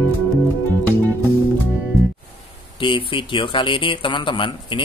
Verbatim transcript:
Di video kali ini teman-teman, ini